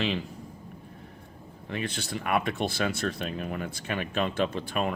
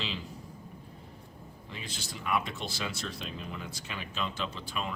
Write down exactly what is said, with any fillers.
I think it's just an optical sensor thing, and when it's kind of gunked up with toner,